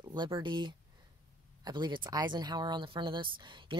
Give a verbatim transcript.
Liberty. I believe it's Eisenhower on the front of this. You know,